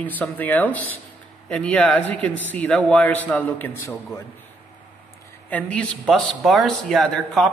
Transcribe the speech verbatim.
something else. And yeah, as you can see, that wire's not looking so good. And these bus bars, yeah, they're copied.